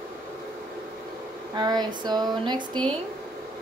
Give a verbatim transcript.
Alright, so next thing,